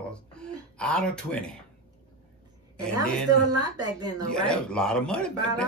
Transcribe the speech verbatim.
out of twenty. And, and that was then, still a lot back then, though, yeah, right? Yeah, that was a lot of money back then.